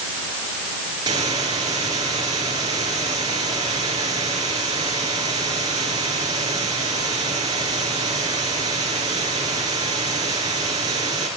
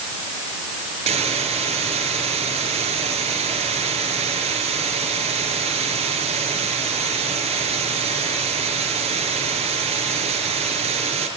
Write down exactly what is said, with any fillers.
(no speech)